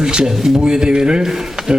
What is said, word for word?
둘째, 무예대회를